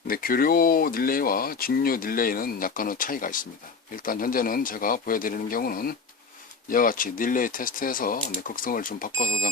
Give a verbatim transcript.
근데 교류 딜레이와 직류 딜레이는 약간의 차이가 있습니다. 일단 현재는 제가 보여드리는 경우는 이와 같이 딜레이 테스트에서 극성을 좀 바꿔서